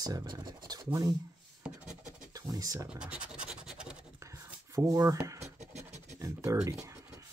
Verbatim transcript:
seven, twenty, twenty-seven, four, and thirty.